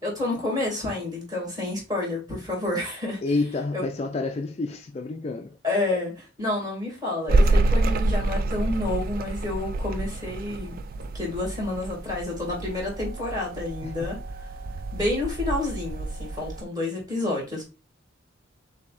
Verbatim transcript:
Eu tô no começo ainda, então sem spoiler, por favor. Eita, vai ser Eu, uma tarefa difícil, tá brincando. é, não, não me fala. Eu sei que o anime já não é tão novo, mas eu comecei, que duas semanas atrás, eu tô na primeira temporada ainda. Bem no finalzinho, assim, faltam dois episódios.